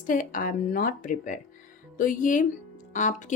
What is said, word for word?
I am not prepared. तो ये आपके